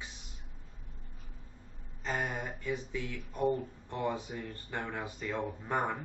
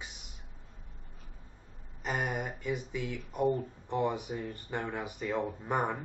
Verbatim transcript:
uh, is the old, or as he's known as the Old Man.